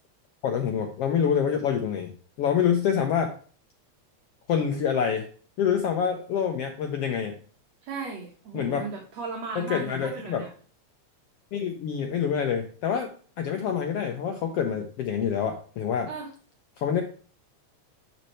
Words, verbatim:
พอเราหมุนแบบเราไม่รู้เลยว่าเราอยู่ตรงไหนเราไม่รู้ด้วยซ้ำว่าคนคืออะไรไม่รู้ด้วยซ้ำว่าโลกเนี้ยมันเป็นยังไงใช่โอ้โหเหมือนแบบมันแบบทรมานเขาเกิดมาโดมากนะถ้ายที่แบบเป็นแบบเนี้ยไม่มีไม่รู้อะไรเลยแต่ว่าอาจจะไม่ทรมานก็ได้เพราะว่าเขาเกิดมาเป็นอย่างนี้อยู่แล้วอ่ะหมายถึงว่าเออเขาไม่ได้